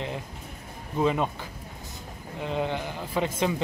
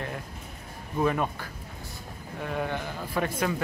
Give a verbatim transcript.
Google Knock. Uh, for example,